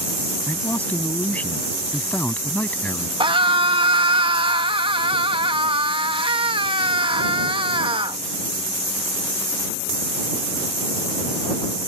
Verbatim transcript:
They lost an illusion and found a night errant.